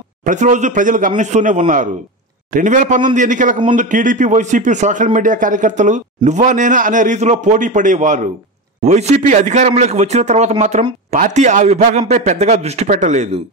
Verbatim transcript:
ప్రతిరోజు ప్రజలు గమనిస్తూనే ఉన్నారు. రెండు వేల పంతొమ్మిది ఎన్నికలకు ముందు టీడీపీ వైసీపీ సోషల్ మీడియా కార్యకర్తలు నువ్వా నేనా అనే రీతిలో పోటీ పడేవారు. వైసీపీ అధికారంలోకి వచ్చిన తర్వాత మాత్రం పార్టీ ఆ విభాగంపై పెద్దగా దృష్టి పెట్టలేదు.